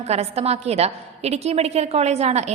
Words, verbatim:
കരസ്ഥമാക്കിയത് ഇടുക്കി മെഡിക്കൽ കോളേജാണ്